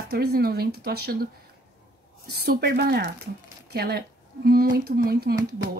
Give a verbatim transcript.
quatorze reais e noventa centavos, tô achando super barato. Que ela é muito, muito, muito boa.